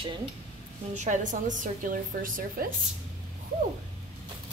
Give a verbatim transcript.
I'm going to try this on the circular first surface. Whew.